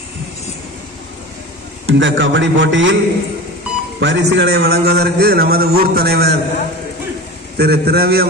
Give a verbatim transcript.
இந்த கபடி போட்டியில் பரிசுகளை வழங்குவதற்கு நமது ஊர் தலைவர் திரு திரவியம்